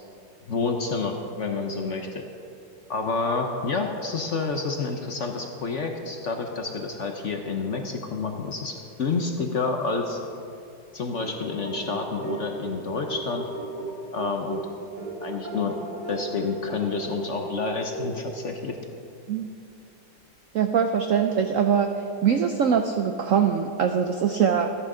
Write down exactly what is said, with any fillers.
Wohnzimmer, wenn man so möchte. Aber ja, es ist, äh, es ist ein interessantes Projekt. Dadurch, dass wir das halt hier in Mexiko machen, ist es günstiger als zum Beispiel in den Staaten oder in Deutschland. Ähm, und eigentlich nur deswegen können wir es uns auch leisten, tatsächlich. Ja, voll verständlich. Aber wie ist es denn dazu gekommen? Also das ist ja